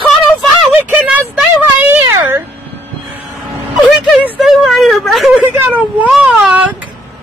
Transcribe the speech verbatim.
Call on fire. We cannot stay right here. We can't stay right here, man. We gotta walk.